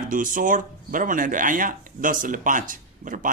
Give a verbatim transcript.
દુ સોળ, બરાબર ને અહીંયા દસ એટલે પાંચ, બરાબર.